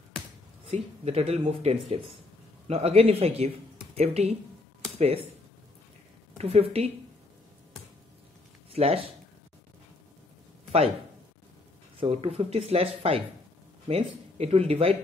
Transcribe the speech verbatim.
See, the turtle moved ten steps. Now again if I give F D space two fifty slash five. So two fifty slash five means it will divide